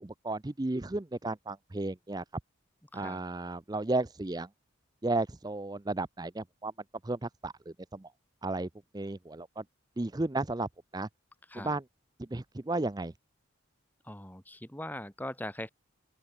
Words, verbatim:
อุปกรณ์ที่ดีขึ้นในการฟังเพลงเนี่ยครับอ่าเราแยกเสียงแยกโซนระดับไหนเนี่ยผมว่ามันก็เพิ่มทักษะหรือในสมองอะไรพวกในหัวเราก็ดีขึ้นนะสำหรับผมนะที่บ้านคิดคิดว่ายังไงอ๋อคิดว่าก็จะคล้าย